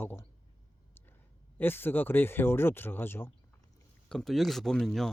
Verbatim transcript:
하고 S가 그래 회오리로 들어가죠. 그럼 또 여기서 보면요,